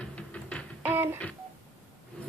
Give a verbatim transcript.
And